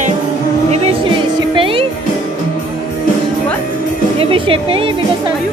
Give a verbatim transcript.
Maybe she she pay. What? Maybe she pay because of you.